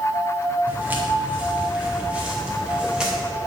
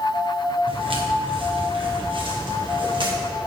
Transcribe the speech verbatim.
(no speech)